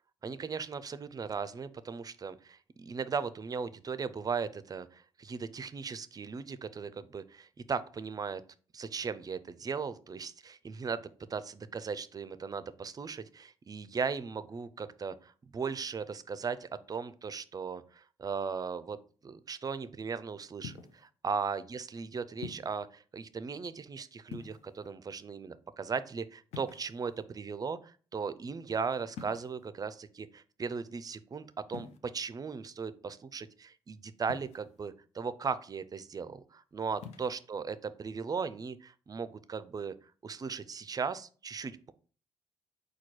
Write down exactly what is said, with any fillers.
Они, конечно, абсолютно разные, потому что иногда вот у меня аудитория бывает это какие-то технические люди, которые как бы и так понимают, зачем я это делал, то есть им не надо пытаться доказать, что им это надо послушать, и я им могу как-то больше рассказать о том, то что э, вот э, что они примерно услышат. А если идет речь о каких-то менее технических людях, которым важны именно показатели, то, к чему это привело, то им я рассказываю как раз-таки в первые тридцать секунд о том, почему им стоит послушать, и детали как бы того, как я это сделал. Ну а то, что это привело, они могут как бы услышать сейчас, чуть-чуть